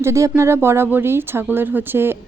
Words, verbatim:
যদি আপনারা বরাবরই ছাগলের হচ্ছে